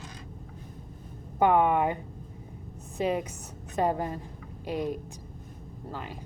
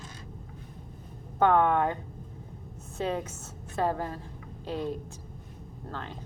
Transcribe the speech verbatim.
five, six, seven, eight, nine.